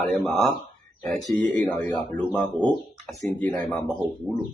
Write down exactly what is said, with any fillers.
ထဲမှာအဲချီးအိမ်တော်တွေကဘလို့မှကိုအဆင်ပြေနိုင်မှာမဟုတ်ဘူးလို့